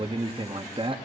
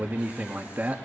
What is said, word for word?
with anything like that.